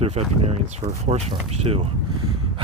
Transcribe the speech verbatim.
they're veterinarians for horse farms too.